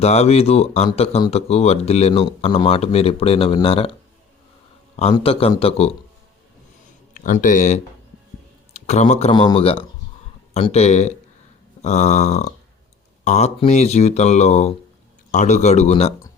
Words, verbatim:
దావీదు అంతకంతకు వర్ధిల్లెను అన్న మాట మీరు ఎప్పుడైనా విన్నారా? అంతకంతకు అంటే క్రమక్రమముగా, అంటే ఆత్మీయ జీవితంలో అడుగడుగున